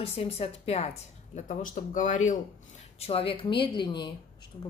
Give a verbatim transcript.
семьдесят пять, для того, чтобы говорил человек медленнее, чтобы